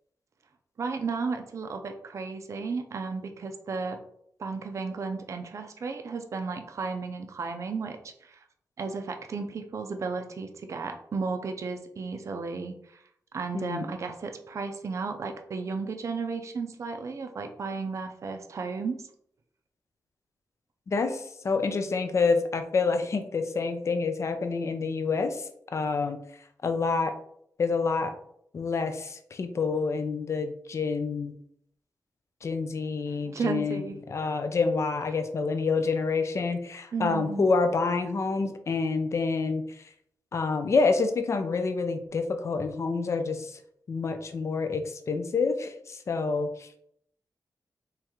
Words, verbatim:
Right now, it's a little bit crazy, um, because the Bank of England interest rate has been like climbing and climbing, which is affecting people's ability to get mortgages easily. And um, I Mm. guess it's pricing out like the younger generation slightly of like buying their first homes. That's so interesting because I feel like the same thing is happening in the U S. Um, a lot, there's a lot less people in the Gen Gen Z, Gen Gen Z. uh, Gen Y, I guess millennial generation, um, Mhm. who are buying homes, and then um, yeah, it's just become really, really difficult, and homes are just much more expensive. So